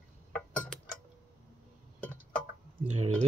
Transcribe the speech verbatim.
There it is.